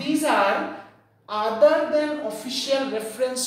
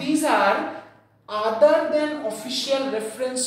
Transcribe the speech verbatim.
these are other than official reference